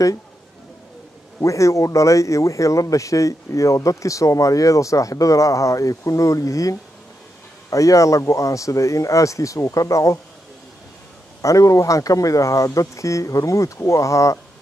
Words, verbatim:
dhashay wixii uu dhalay iyo wixii la dhashay iyo dadkii Soomaaliyeed oo saaxiibada ahaa ay ku nool yihiin ayaa la go'aansaday in aaskiisa uu ka dhaco aniguna waxaan ka mid ahaa dadkii hormuudka u ahaa